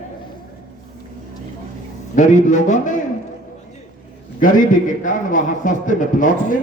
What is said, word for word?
गरीब लोगों ने गरीबी के कारण वहां सस्ते में प्लॉट ले